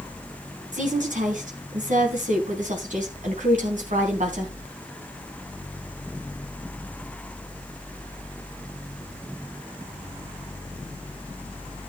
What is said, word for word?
Season to taste and serve the soup with the sausages and croutons fried in butter.